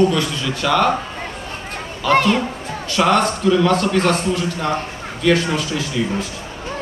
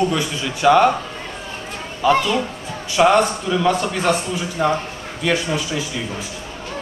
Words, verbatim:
długość życia, a tu czas, który ma sobie zasłużyć na wieczną szczęśliwość.